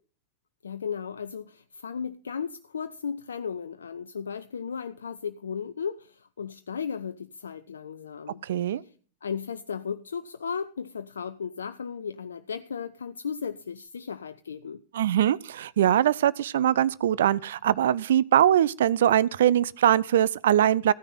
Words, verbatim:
Ja, genau. Also fang mit ganz kurzen Trennungen an, zum Beispiel nur ein paar Sekunden und steigere die Zeit langsam. Okay. Ein fester Rückzugsort mit vertrauten Sachen wie einer Decke kann zusätzlich Sicherheit geben. Mhm. Ja, das hört sich schon mal ganz gut an. Aber wie baue ich denn so einen Trainingsplan fürs Alleinbleiben